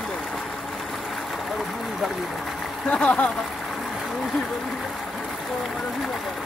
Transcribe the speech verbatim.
Kalau bunyi baru ini. Bunyi baru ini. Oh, mana sih bapak?